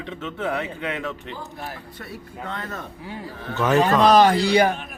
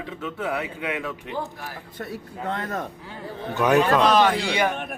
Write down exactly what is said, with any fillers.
Litre ਦੁੱਧ ਆ ਇੱਕ ਗਾਂ ਦਾ ਉੱਥੇ। ਅੱਛਾ ਇੱਕ ਗਾਂ ਦਾ ਗਾਂ ਹੀ ਆ।